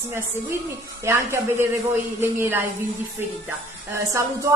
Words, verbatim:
a seguirmi e anche a vedere poi le mie live in differita. Eh, saluto